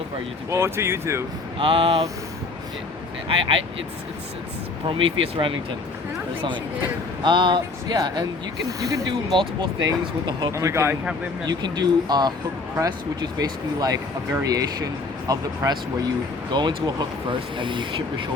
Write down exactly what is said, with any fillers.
For our YouTube. Well, to YouTube. Uh, it, I, I, it's, it's, it's Prometheus Remington or something. Uh, yeah, and you can, you can do multiple things with the hook. Oh my you god, can, I can't believe that. You can do a uh, hook press, which is basically like a variation of the press where you go into a hook first and then you shift your shoulder